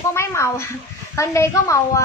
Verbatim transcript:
có mấy màu. Hình đi có màu